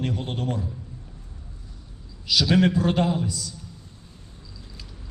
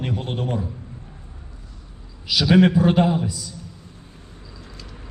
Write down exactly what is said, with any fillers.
Голодомор, щоби ми продались.